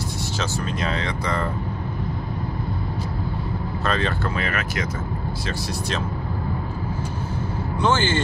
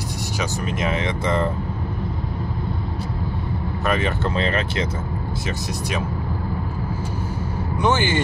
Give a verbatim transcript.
сейчас у меня, это проверка моей ракеты, всех систем. Ну и